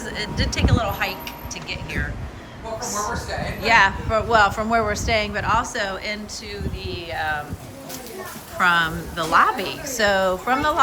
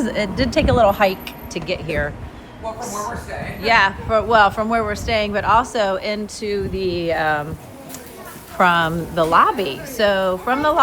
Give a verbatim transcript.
It did take a little hike to get here. Well, from where we're staying. Yeah, for, well, from where we're staying, but also into the, um, from the lobby. So from the lobby.